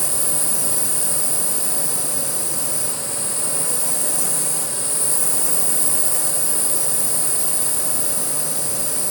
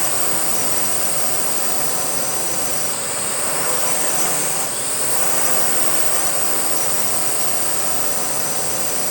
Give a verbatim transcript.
(no speech)